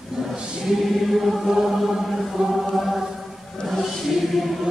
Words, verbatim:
The sheep of the Lord, the sheep